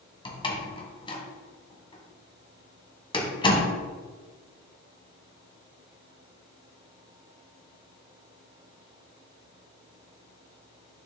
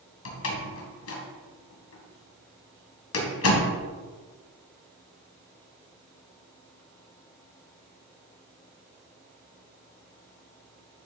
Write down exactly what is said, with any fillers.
(no speech)